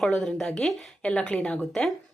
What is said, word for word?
ಕೊಳ್ಳೋದ್ರಿಂದಾಗಿ ಎಲ್ಲ ಕ್ಲೀನ್ ಆಗುತ್ತೆ.